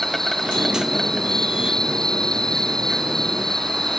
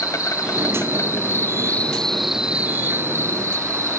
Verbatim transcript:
(no speech)